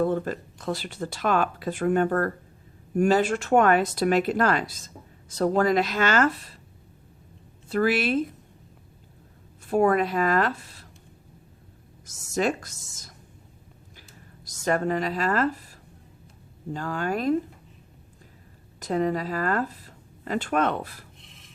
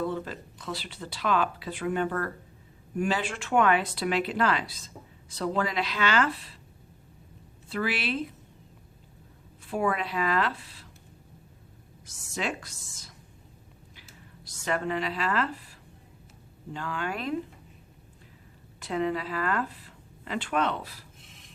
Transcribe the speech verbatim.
A little bit closer to the top, because remember, measure twice to make it nice. So one and a half, three, four and a half, six, seven and a half, nine, ten and a half, and twelve.